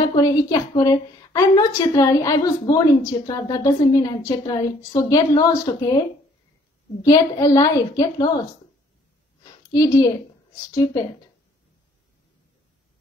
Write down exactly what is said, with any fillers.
I am not Chetrari. I was born in Chitra. That doesn't mean I'm Chetrari. So get lost, okay? Get alive. Get lost. Idiot. Stupid.